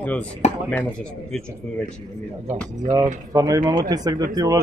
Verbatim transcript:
Kroz menadžersku priču koju već imam. Da, ja stvarno imam utisak da ti ulažeš